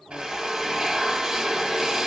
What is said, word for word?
(no speech)